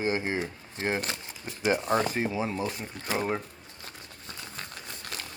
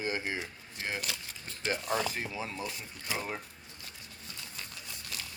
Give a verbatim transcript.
We got here, yeah, it's that R C one motion controller.